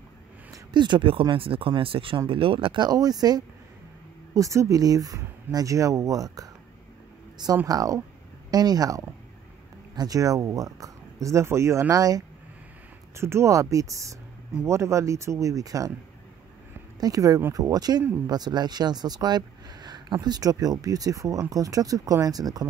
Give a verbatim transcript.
Please drop your comments in the comment section below. Like I always say, we still believe Nigeria will work. Somehow, anyhow, Nigeria will work. It's there for you and I to do our bits in whatever little way we can. Thank you very much for watching. Remember to like, share and subscribe. And please drop your beautiful and constructive comments in the comments